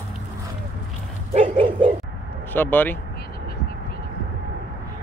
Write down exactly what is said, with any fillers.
What's up, buddy?